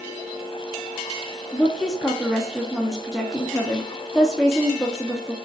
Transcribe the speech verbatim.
The bookcase proper rested upon this projecting cover, thus raising his books above the